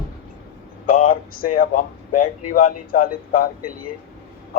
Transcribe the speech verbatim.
car से अब हम बैटरी वाली चालित कार के लिए